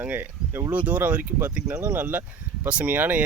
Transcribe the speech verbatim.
அங்கே எவ்வளோ தூரம் வரைக்கும் பார்த்திங்கனாலும் நல்ல பசுமையான